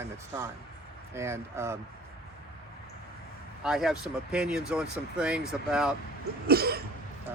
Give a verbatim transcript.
It's time. And um, I have some opinions on some things about